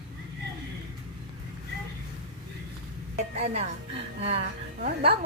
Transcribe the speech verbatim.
Ano, ah, bango.